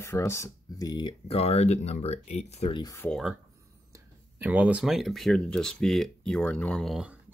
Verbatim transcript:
for us the guard number eight thirty-four. And while this might appear to just be your normal